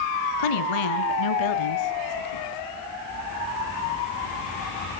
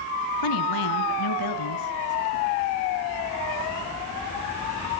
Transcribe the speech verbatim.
Plenty of land, but no buildings.